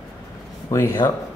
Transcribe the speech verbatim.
We help